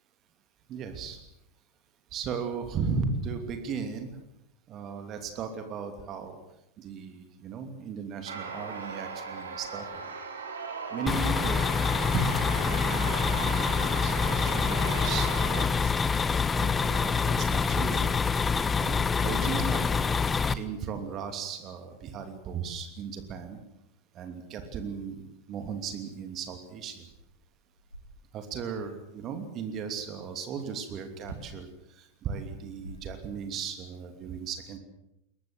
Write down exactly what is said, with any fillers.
Yes. So to begin, uh, let's talk about how the you know Indian National Army actually started. Many people came from Ras uh, Bihari Bose in Japan and Captain Mohan Singh in South Asia. After you know India's uh, soldiers were captured by the Japanese uh, during Second